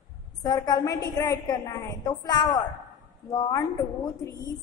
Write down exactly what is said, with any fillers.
Circle में टिक right करना है। तो फ्लावर वन टू थ्री